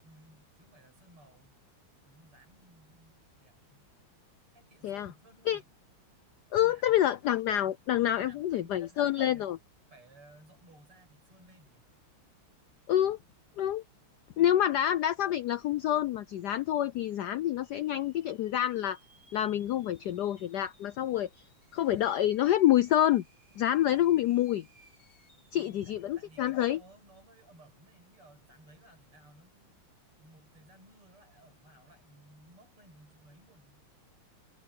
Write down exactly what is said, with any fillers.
Ừm, chứ không phải là sơn màu, kiểu như dán đẹp. Thế tiện Thế sơn à? sơn Thế, luôn. ừ, Không thế bây giờ đằng nào đằng nào em cũng phải vẩy đằng nào sơn cũng lên phải rồi. phải ờ, dọn đồ ra thì sơn lên nhỉ. Ừ, đúng. Nếu mà đã đã xác định là không sơn mà chỉ dán thôi thì dán thì nó sẽ nhanh, tiết kiệm thời gian, là là mình không phải chuyển đồ chuyển đạc, mà xong rồi không phải đợi nó hết mùi sơn, dán giấy nó không bị mùi. Chị thì chị vẫn Tại thích vì dán nó giấy. nó nó hơi ẩm ẩm này, bây giờ dán giấy làm thế nào nó một thời gian mưa nó lại ẩm vào, nó lại mốc lên thành chữ giấy luôn.